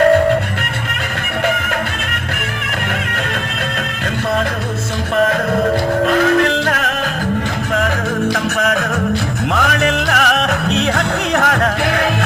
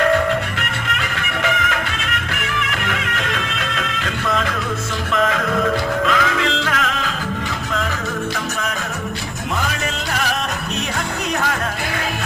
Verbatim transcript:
Mado, Sampado, Manilla, Tampado, Tampado, Manilla, Ihaki Hada.